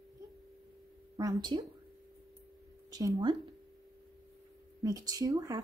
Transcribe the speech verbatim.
Round two, chain one, make two half